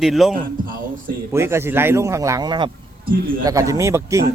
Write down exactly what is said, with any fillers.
ดินลงปุ๋ยก็สิไหลลงข้างหลังนะครับแล้วก็จะมีบักกิ้ง